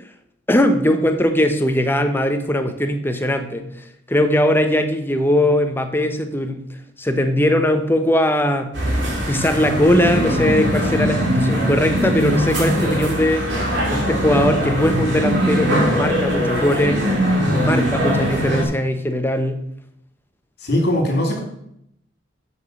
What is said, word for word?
Yo encuentro que su llegada al Madrid fue una cuestión impresionante. Creo que ahora ya que llegó Mbappé se, tu, se tendieron a un poco a pisar la cola, no sé cuál será la expresión correcta, pero no sé cuál es tu opinión de este jugador que no es un delantero, que marca muchos goles, marca muchas diferencias en general. Sí, como que no sé